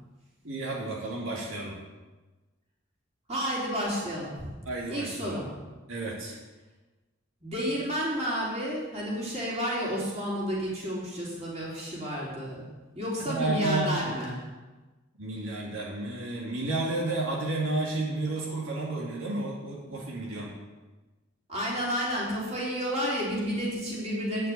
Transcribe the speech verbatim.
İyi, hadi bakalım başlayalım. Haydi başlayalım. Haydi İlk başlayalım. soru. Evet. Değirmen mi abi? Hani bu şey var ya, Osmanlı'da geçiyormuşçasına bir afişi vardı. Yoksa milyarder mi? Milyarder mi? Milyarderde Adile Naşit, Miroskop falan oynuyor değil mi? O, o, o film diyorum. Aynen aynen, kafayı yiyorlar ya, bir bilet için birbirlerini